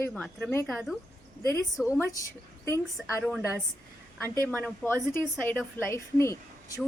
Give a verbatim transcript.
మాత్రమే కాదు, there is so much things around us. అంటే మనం పాజిటివ్ సైడ్ ఆఫ్ లైఫ్ని